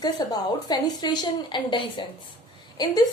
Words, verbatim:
discuss about fenestration and dehiscence. In this